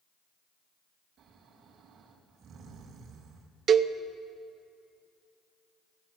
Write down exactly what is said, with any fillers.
(no speech)